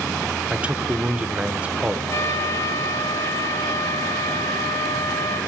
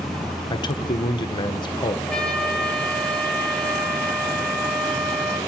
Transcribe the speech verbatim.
I took the wounded man's pulse.